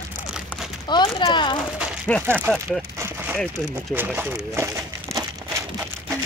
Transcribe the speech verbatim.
¡Otra! Esto es mucho más que